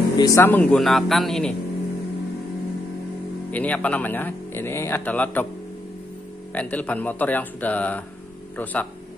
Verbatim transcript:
bisa menggunakan ini. Ini apa namanya? Ini adalah dop pentil ban motor yang sudah rusak.